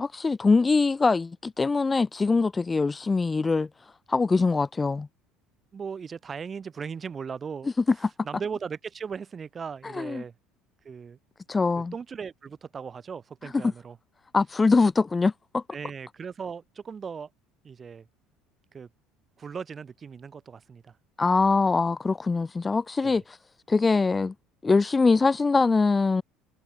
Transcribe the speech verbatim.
확실히 동기가 있기 때문에 지금도 되게 열심히 일을 하고 계신 것 같아요. 뭐 이제 다행인지 불행인지는 몰라도 남들보다 늦게 취업을 했으니까 이제 그 그 그쵸. 똥줄에 불 붙었다고 하죠, 속된 표현으로. 아 불도 붙었군요. 네. 그래서 쪼끔 더 이제 그 굴러지는 느낌이 있는 것도 같습니다. 아 아 그렇군요. 진짜 확실히 네. 되게 열심히 사신다는